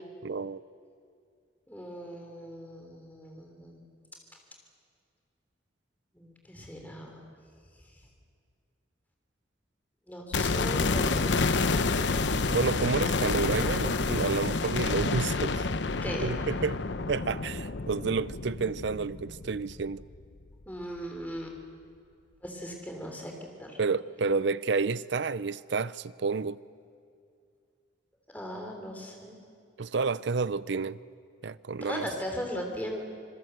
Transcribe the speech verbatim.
No. Mm, ¿qué será? No, Bueno, como eres samurai, a lo mejor ni lo uses. ¿qué? Entonces, lo que estoy pensando, lo que te estoy diciendo. Mm, pues es que no sé a qué te Pero, pero refieres. de que ahí está, ahí está, supongo. Ah, no sé. Pues todas las casas lo tienen. Ya con nada Todas las más. casas lo tienen.